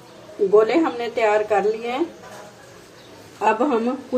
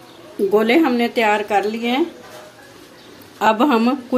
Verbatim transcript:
गोले हमने तैयार कर लिए हैं। अब हम